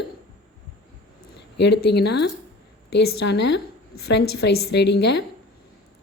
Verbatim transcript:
எடுத்திங்கன்னா டேஸ்டான French fries ரெடிங்க.